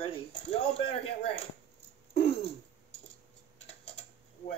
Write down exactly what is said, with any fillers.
Ready. Y'all better get ready.